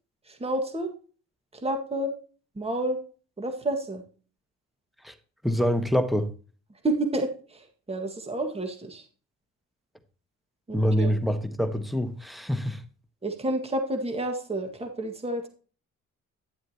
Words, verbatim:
Schnauze, Klappe, Maul oder Fresse? Ich würde sagen Klappe. Ja, das ist auch richtig. Immer nehme ich, Okay. mach die Klappe zu. Ich kenne Klappe die erste, Klappe die zweite.